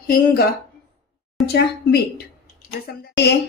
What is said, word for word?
हिंग, चमचा मीठ. जर समजा हे